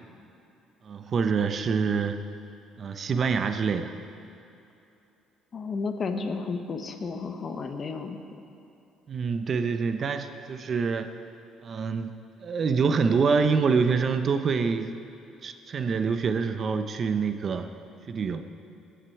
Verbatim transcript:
呃，或者是呃西班牙之类的。哦，那感觉很不错，很好玩的样子。嗯，对对对，但是就是，嗯呃，有很多英国留学生都会趁着留学的时候去那个去旅游。